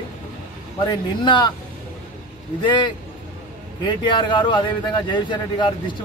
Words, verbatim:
మరి నిన్న ఇదే కేటీఆర్ గారు అదేవిధంగా జగదీశ్వర్ రెడ్డి గారు దృష్టి